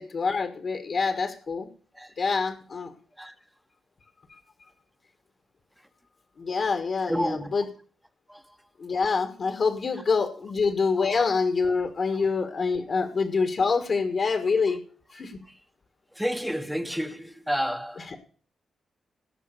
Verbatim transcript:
To art. But yeah, that's cool. Yeah. Uh, yeah, yeah, yeah. But yeah, I hope you go you do well on your on your on, uh, with your short film. Yeah, really. Thank you, thank you. Uh,